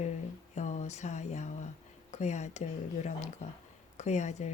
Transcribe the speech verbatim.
여사야와 그의 아들 요람과 그의 아들